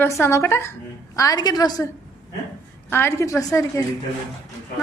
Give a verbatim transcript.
ഡ്രസ്സാ നോക്കട്ടെ. ആയിരിക്കും ഡ്രസ്സ്, ആയിരിക്കും ഡ്രസ്സായിരിക്കും.